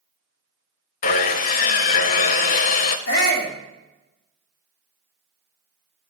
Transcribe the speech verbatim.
Hey!